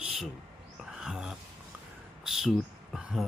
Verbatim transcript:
สุดหักสุดหัก